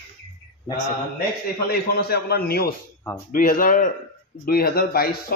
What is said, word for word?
next এইফালে এইখন আছে আপোনাৰ নিউজ দুই হাজাৰ বাইশ